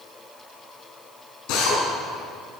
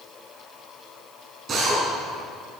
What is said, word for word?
(no speech)